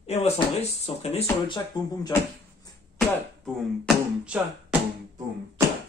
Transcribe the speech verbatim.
Et on va s'entraîner sur le tchak, poum poum tchak. Tchak, poum poum tchak, poum poum tchak.